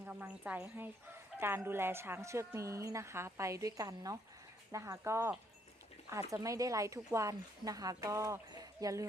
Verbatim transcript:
กำลังใจให้การดูแลช้างเชือกนี้นะคะไปด้วยกันเนาะนะคะก็อาจจะไม่ได้ไลฟ์ทุกวันนะคะก็อย่าลืม